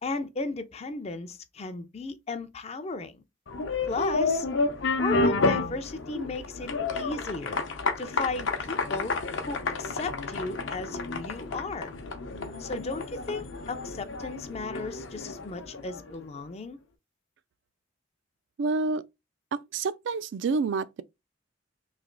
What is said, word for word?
And independence can be empowering. Plus, work diversity makes it easier to find people who accept you as who you are. So, don't you think acceptance matters just as much as belonging? Well, acceptance do matter